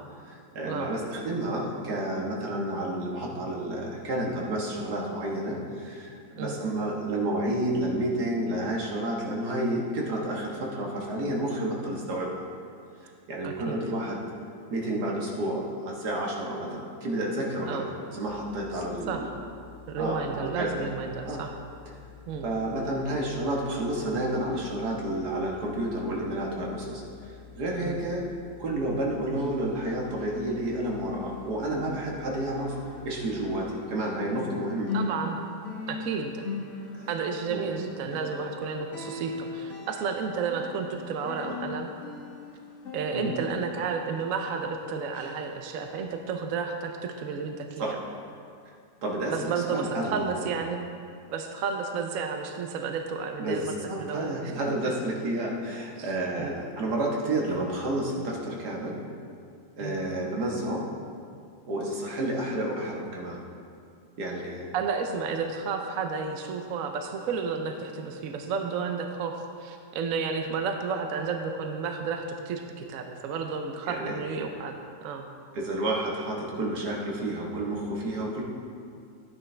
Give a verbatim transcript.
آآ أنا باستخدمها كمثلًا على باحطها على الcalendar بس شغلات معيّنة، إمم. بس أمّا للمواعيد، للmeeting، لهاي الشغلات، لإنه هاي كترت آخر فترة، ففعليًا مُخّي بطّل يستوعبها. يعني بيكون عند أكيد. الواحد meeting بعد أسبوع على الساعة عشرة مثلًا، كيف بدي أتذكره آه. أنا إذا ما حطيت ص على ال صح. آه، reminder على لازم الcalendar. reminder آه. صح. إمم. فمثلًا هاي الشغلات باخلّصها دايمًا على الشغلات ال على الكمبيوتر والإيميلات وهاي القصص. غير هيك كلّه بانقله للحياة الطبيعية اللي هي قلم ورقة، وأنا ما باحب حدا يعرف إيش في جوّاتي، كمان هاي نقطة مهمة. طبعًا. أكيد. هذا إشي جميل جدًا، لازم الواحد يكون عنده خصوصيته. أصلًا أنت لمّا تكون تكتب على ورقة وقلم، آآ أنت لإنّك عارف إنه ما حدا بيطّلع على هاي الأشياء، فأنت بتاخُد راحتك تكتب اللي بدك إياه. صح. طَب بدي بس أسألِك برضه سؤال بس هذا تخلّص يعني بس تخلّص وزّعها مش تنسى بعدين توقع بإيدين مرتك بالضبط بالورقة. هذا هذا بدي أسألِك إياه. إمم. آآ أنا مرّات كتير لمّا باخلّص الدفتر كامل إمم. آآ بامزّعه، وإذا صح لي أحرقه باحرقه كمان. يعني هلأ اسمع، إذا بتخاف حدا يشوفه بس هو حلو إنك تحتفظ فيه، بس برضه عندك خوف إنه يعني مرات الواحد عن جد بيكون ماخد راحته كتير في الكتابة، فبرضه بخاف إنه يعني يوقع. آه. إذا الواحد حاطط كل مشاكله فيها وكل مُخّه فيها وكل